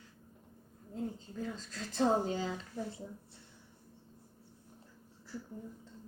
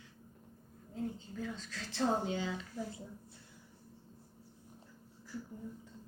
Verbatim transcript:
Benimki biraz kötü oluyor arkadaşlar. Çok